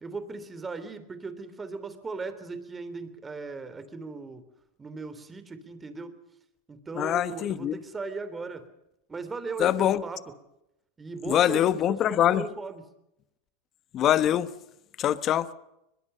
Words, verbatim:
Eu vou precisar ir porque eu tenho que fazer umas coletas aqui ainda em- é, aqui no, no meu sítio aqui, entendeu? Ah, Então eu vou ter entendi. que sair agora. Mas valeu Tá aí pelo bom. papo. E boa sorte Valeu, aí com bom seus trabalho. futuros hobbies. Valeu. Tchau, tchau.